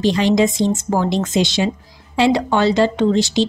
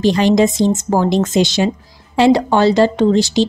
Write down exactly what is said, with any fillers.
behind the scenes bonding session and all the touristy